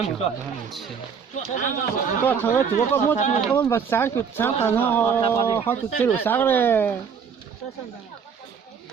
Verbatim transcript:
có thằng chủ có một có một sáng chụp sáng thằng họ họ chụp chế độ sáng này